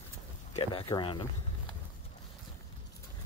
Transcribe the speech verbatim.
get back around him.